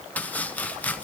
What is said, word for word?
(no speech)